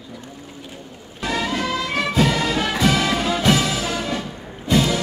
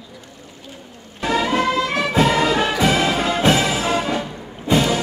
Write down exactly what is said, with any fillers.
(no speech)